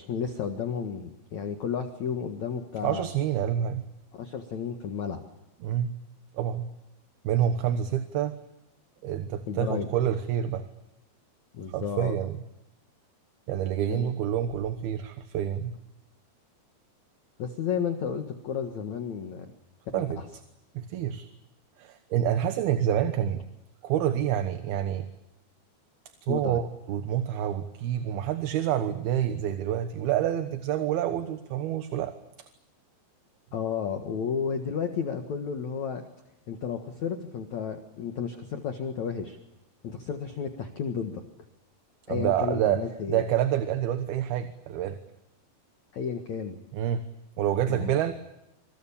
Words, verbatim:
عشان لسه قدامهم يعني كل واحد فيهم قدامه بتاع عشر سنين اقل حاجه. عشر سنين في الملعب. امم طبعا منهم خمسه سته انت بتاخد كل الخير بقى حرفيا. يعني اللي جايين دول كلهم كلهم خير حرفيا. بس زي ما انت قلت الكرة زمان كانت احسن بكتير. انا حاسس ان زمان كان الكوره دي يعني يعني تقعد ومتعه وتجيب ومحدش يزعل ويتضايق زي دلوقتي، ولا لازم تكسبوا ولا وانتوا تفهموش ولا. اه ودلوقتي بقى كله اللي هو انت لو خسرت فانت انت مش خسرت عشان انت وحش، انت خسرت عشان التحكيم ضدك. ده ده ده الكلام ده بيتقال دلوقتي في اي حاجه خلي بالك ايا كان. امم ولو جات لك بلن